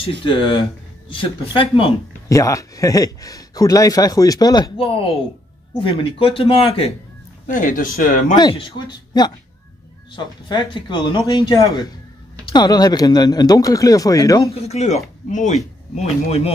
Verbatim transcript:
Zit, uh, zit perfect, man. Ja, hey. Goed lijf, hè? Goeie spullen. Wow, hoef je me niet kort te maken. Nee, dus uh, maatje nee. is goed. Ja. Zat perfect, ik wil er nog eentje hebben. Nou, dan heb ik een, een, een donkere kleur voor je, dan. Een donkere kleur, mooi, mooi, mooi, mooi.